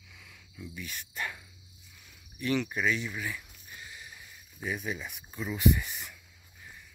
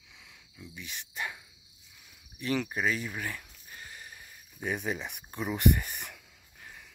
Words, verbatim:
vista increíble desde las cruces.